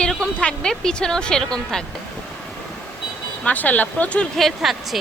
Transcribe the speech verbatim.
এরকম থাকবে, পিছনেও সেরকম থাকবে। মাশাআল্লাহ প্রচুর ঘের থাকছে।